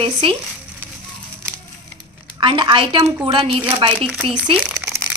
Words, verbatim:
వేసి and item కూడా నీట్గా బయటికి తీసి